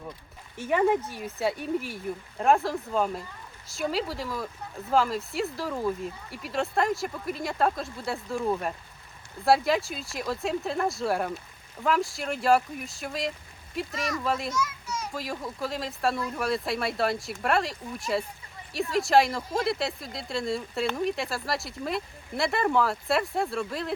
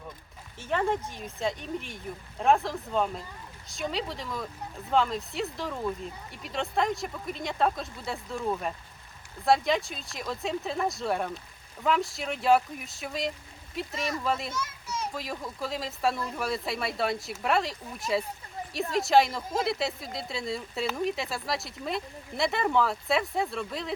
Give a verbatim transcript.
І я надіюся і мрію разом з вами, що ми будемо з вами всі здорові, і підростаюче покоління також буде здорове, завдячуючи оцим тренажерам. Вам щиро дякую, що ви підтримували, коли ми встановлювали цей майданчик, брали участь. І, звичайно, ходите сюди, тренуєтеся, значить, ми не дарма це все зробили